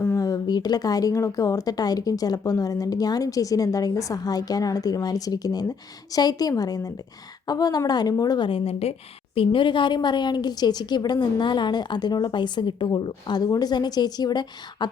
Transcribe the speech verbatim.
വീട്ടിലെ കാര്യങ്ങളൊക്കെ ഓർത്തിട്ടായിരിക്കും ചിലപ്പോൾ എന്ന് പറയുന്നുണ്ട്. ഞാനും ചേച്ചീനെ എന്താണെങ്കിലും സഹായിക്കാനാണ് തീരുമാനിച്ചിരിക്കുന്നതെന്ന് ശൈത്യം പറയുന്നുണ്ട്. അപ്പോൾ നമ്മുടെ അനുമോള് പറയുന്നുണ്ട്, പിന്നെ ഒരു കാര്യം പറയുകയാണെങ്കിൽ ചേച്ചിക്ക് ഇവിടെ നിന്നാലാണ് അതിനുള്ള പൈസ കിട്ടുകയുള്ളൂ. അതുകൊണ്ട് തന്നെ ചേച്ചി ഇവിടെ